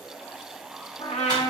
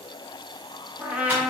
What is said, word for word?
(no speech)